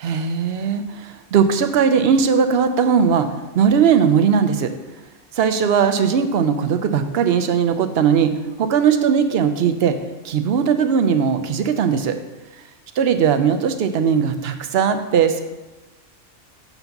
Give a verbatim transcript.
へえ。読書会で印象が変わった本はノルウェーの森なんです。最初は主人公の孤独ばっかり印象に残ったのに、他の人の意見を聞いて希望な部分にも気づけたんです。一人では見落としていた面がたくさんあって